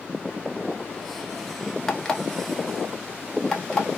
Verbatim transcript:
(no speech)